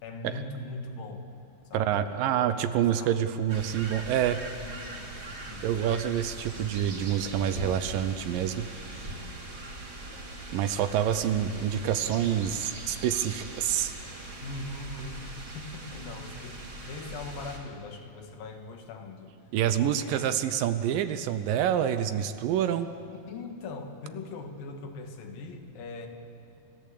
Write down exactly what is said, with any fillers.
Pra, ah, tipo música de fundo, assim, bom. É, eu gosto desse tipo de, de música mais relaxante mesmo. Mas faltava, assim, indicações específicas. Não, sim. Esse álbum maravilhoso. Acho que você vai gostar muito. E as músicas, assim, são dele, são dela, eles misturam. Então, pelo que eu, pelo que eu percebi, é,